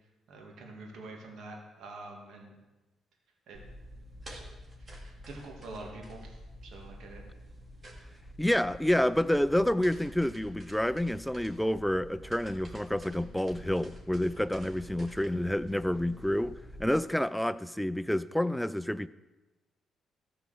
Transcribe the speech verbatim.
Uh, we kind of moved away from that, um, and it difficult for a lot of people. So I get it. Yeah, yeah, but the, the other weird thing too is you'll be driving and suddenly you go over a turn and you'll come across like a bald hill where they've cut down every single tree and it had never regrew. And that's kind of odd to see because Portland has this reputation